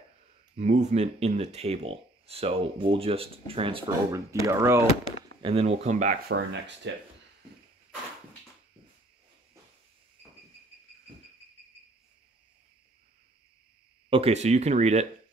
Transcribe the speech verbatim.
movement in the table. So we'll just transfer over the D R O and then we'll come back for our next tip. Okay, so you can read it.